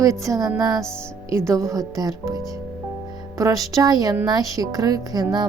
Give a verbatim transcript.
дивиться на нас і довго терпить, прощає наші крики на